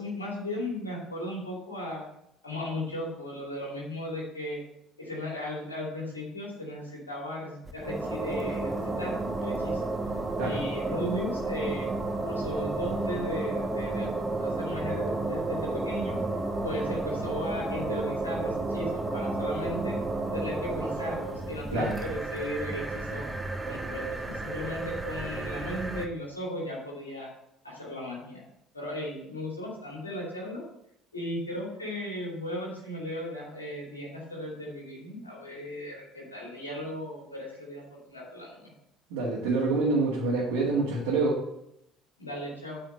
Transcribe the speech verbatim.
Sí, más bien me acuerdo un poco a, a mu- mucho por lo de lo mismo de que se ne- al, al principio se necesitaba reci- reci- eh, recitar emojis y Rubius, eh, como se lo dijo usted de, de, de hacerlo desde, desde- desde pequeño, pues empezó a interiorizar los hechizos para solamente tener que pensarlos y no tener que Claro. decir el hechizo completo. Simplemente con la mente y los ojos ya podía hacer la magia. Pero hey, me gustó bastante la charla y creo que voy a ver si me leo The, eh, The End After the Beginning, a ver qué tal. Y ya luego veré si le doy una oportunidad al anime. Dale, te lo recomiendo mucho, María. Cuídate mucho. Hasta luego. Dale, chao.